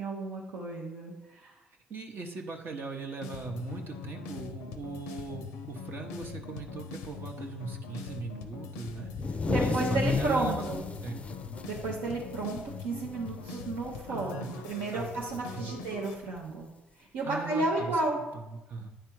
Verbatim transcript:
alguma coisa. E esse bacalhau, ele leva muito tempo? O, o, o frango você comentou que é por volta de uns quinze minutos, né? Depois dele pronto. É. Depois dele pronto, quinze minutos no forno. Primeiro eu faço na frigideira o frango. E o bacalhau ah, igual.